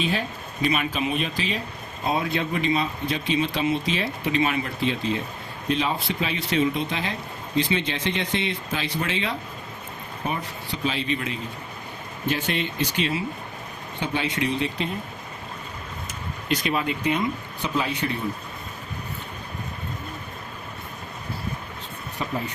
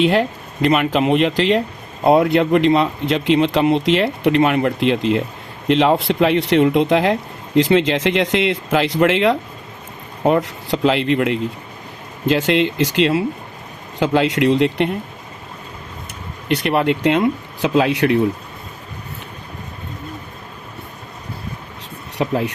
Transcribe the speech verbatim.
है डिमांड कम हो जाती है, और जब डिमांड जब कीमत कम होती है तो डिमांड बढ़ती जाती है। ये लॉ ऑफ सप्लाई उससे उल्ट होता है। इसमें जैसे जैसे प्राइस बढ़ेगा और सप्लाई भी बढ़ेगी। जैसे इसकी हम सप्लाई शेड्यूल देखते हैं, इसके बाद देखते हैं हम सप्लाई शेड्यूल सप्लाई